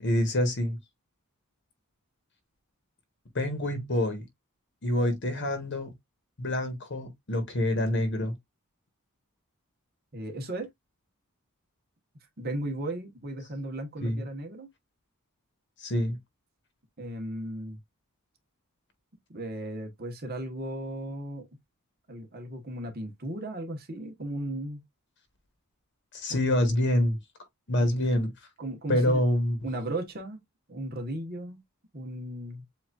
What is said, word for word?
Y dice así: vengo y voy, y voy dejando blanco lo que era negro. Eh, ¿Eso es? Vengo y voy, voy dejando blanco lo Sí, que era negro. sí. Em, eh, puede ser algo, al- algo como una pintura, algo así, como un, Sí, un- vas bien, vas bien. ¿cómo, cómo se llama? pero Una brocha, un rodillo, un,